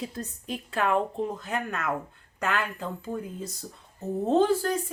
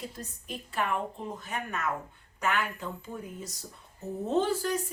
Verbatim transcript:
e cálculo renal, tá? Então, por isso, o uso esse